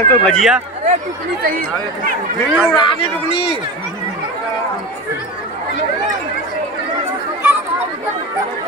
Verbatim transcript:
तो भजिया टुकनी चाहिए टुकनी